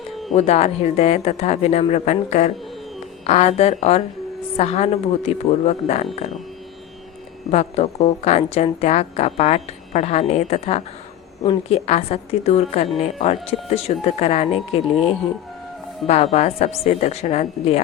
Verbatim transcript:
उदार हृदय तथा विनम्र बनकर आदर और सहानुभूति पूर्वक दान करो। भक्तों को कांचन त्याग का पाठ पढ़ाने तथा उनकी आसक्ति दूर करने और चित्त शुद्ध कराने के लिए ही बाबा सबसे दक्षिणा लिया